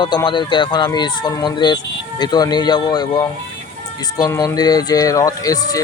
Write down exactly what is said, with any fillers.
তোমাদেরকে এখন আমি ইস্কন মন্দিরের ভেতর নিয়ে যাব এবং ইস্কন মন্দিরে যে রথ এসছে